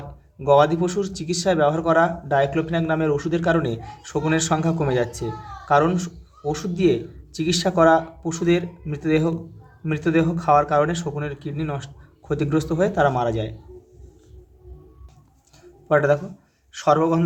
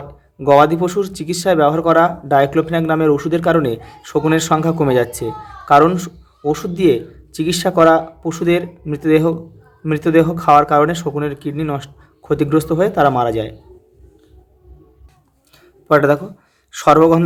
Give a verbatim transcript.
গবাদি পশুর চিকিৎসায় ব্যবহার করা ডাইক্লোফেনাক নামের ওষুধের কারণে শকুনের সংখ্যা কমে যাচ্ছে, কারণ ওষুধ দিয়ে চিকিৎসা করা পশুদের মৃতদেহ মৃতদেহ খাওয়ার কারণে শকুনের কিডনি নষ্ট ক্ষতিগ্রস্ত হয়ে তারা মারা যায়। পরেরটা দেখো, সর্বগন্ধ